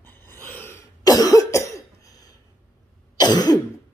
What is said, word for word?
(no speech)